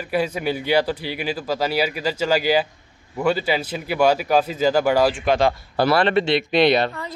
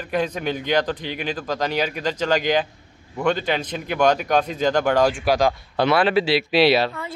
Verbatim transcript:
कहीं से मिल गया तो ठीक, नहीं तो पता नहीं यार किधर चला गया है। बहुत टेंशन की बात है, काफ़ी ज़्यादा बड़ा हो चुका था। अरमान अभी देखते हैं यार।